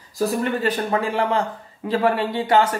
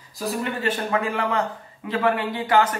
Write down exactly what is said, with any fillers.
So simplification பண்ணிடலாமா? இங்கே பாருங்க, இங்கே காசு